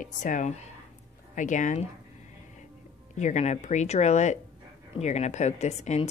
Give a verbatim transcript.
So again, you're going to pre-drill it. You're going to poke this into